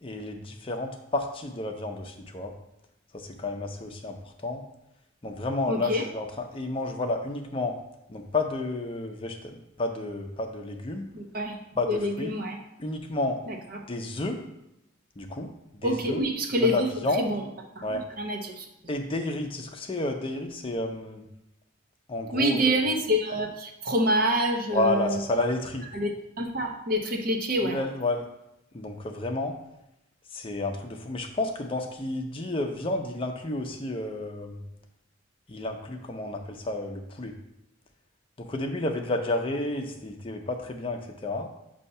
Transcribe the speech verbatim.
et les différentes parties de la viande aussi, tu vois. Ça, c'est quand même assez aussi important. Donc vraiment, là, Ok. je suis en train... Et ils mangent, voilà, uniquement... Donc pas de végéta- pas de, pas de légumes, Ouais. pas de De légumes, fruits, ouais. uniquement D'accord. des œufs, du coup, Ok, des œufs, oui, parce que de les la œufs, c'est très viande, bon. ouais. Rien à dire sur ça. Et dairy, c'est ce que c'est, euh, dairy, c'est euh, en Oui, gros... euh, dairy, c'est euh, fromage, Voilà, c'est euh, ça, la laiterie. les trucs comme ça. Les trucs laitiers, ouais. La- ouais. Donc euh, vraiment, c'est un truc de fou. Mais je pense que dans ce qu'il dit euh, viande, il inclut aussi, euh, il inclut, comment on appelle ça, euh, le poulet. Donc au début, il avait de la diarrhée, il était pas très bien, et cetera.